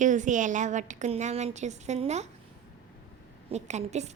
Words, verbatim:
చూసి ఎలా పట్టుకుందామని చూస్తుందా? మీకు కనిపిస్తుంది.